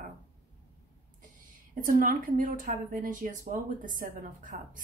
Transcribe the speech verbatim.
It's a non-committal type of energy as well with the Seven of Cups.